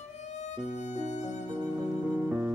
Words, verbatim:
(no speech)